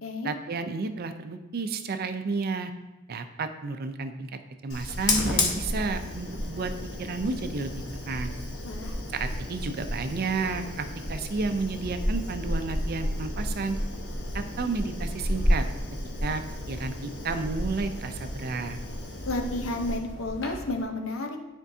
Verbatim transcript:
Oke. Latihan ini telah terbukti secara ilmiah dapat menurunkan tingkat kecemasan dan bisa membuat pikiranmu jadi lebih tenang. Wah, Saat ini juga banyak aplikasi yang menyediakan panduan latihan pernapasan atau meditasi singkat ketika pikiran kita mulai terasa berat. latihan mindfulness memang menarik.